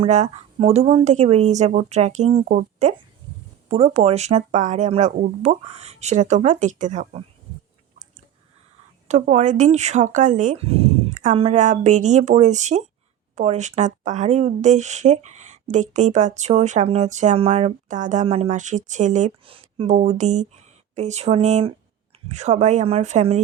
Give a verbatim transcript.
আমরা মধুবন থেকে বেরিয়ে যাব ট্রেকিং করতে। পুরো পরেশনাথ পাহাড়ে আমরা উঠব, সেটা তোমরা দেখতে থাকো। তো পরের দিন সকালে আমরা বেরিয়ে পড়েছি পরেশনাথ পাহাড়ের উদ্দেশ্যে। দেখতেই পাচ্ছ সামনে হচ্ছে আমার দাদা মানে মাসির ছেলে, বৌদি, পেছনে সবাই আমার ফ্যামিলি